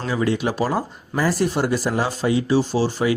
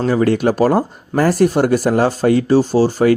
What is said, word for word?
அங்கே வீடியோக்குள்ள போகலாம். மேசி ஃபெர்குசனில் ஃபைவ் டூ ஃபோர் ஃபைவ்